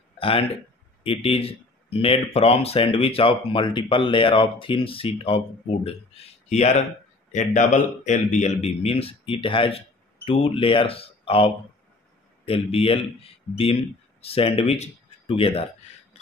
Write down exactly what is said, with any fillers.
and it is made from sandwich of multiple layer of thin sheet of wood. Here a double L B L B means it has two layers of L B L beam sandwiched together.